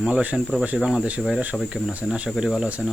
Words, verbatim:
Malaysian প্রবাসী বাংলাদেশি ভাইরা সবাই কেমন আছেন? আশা করি ভালো আছেন।